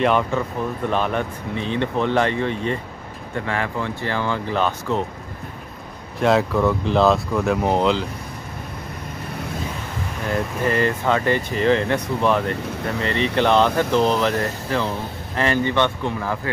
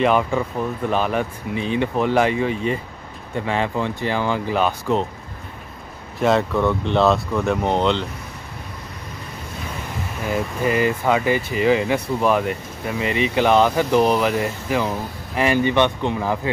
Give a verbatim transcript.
After full दलालत नींद full आई हुई है तो मैं पहुंचा वहाँ ग्लासगो। चेक करो ग्लासगो दे मॉल। इत्थे साढ़े छे होए ने सुबह दे ते मेरी क्लास है दो बजे ते हुण ऐन जी बस घूमना फिर